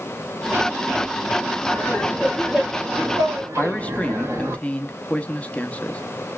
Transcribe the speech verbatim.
Fiery stream contained poisonous gases.